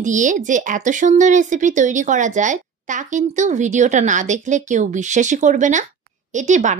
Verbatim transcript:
দিয়ে যে এত সুন্দর রেসিপি তৈরি করা যায় তা কিন্তু ভিডিওটা না দেখলে কেউ বিশ্বাসই করবে না। এটি